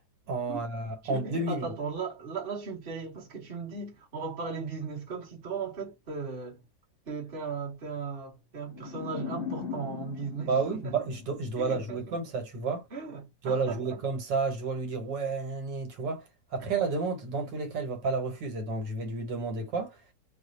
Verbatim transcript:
en, euh, en Tu... Attends, deux mille. attends, là, là, là, tu me fais rire parce que tu me dis, on va parler business, comme si toi, en fait, euh, t'es, t'es un, t'es un, t'es un personnage important en Bah business. oui, bah, je dois, je dois la jouer comme ça, tu vois. Je dois la jouer comme ça, je dois lui dire ouais, nani, tu vois. Après, la demande, dans tous les cas, il va pas la refuser. Donc, je vais lui demander quoi?